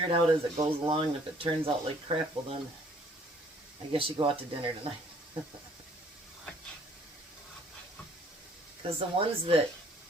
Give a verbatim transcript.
it out as it goes along, and if it turns out like crap, well then I guess you go out to dinner tonight. Because the ones that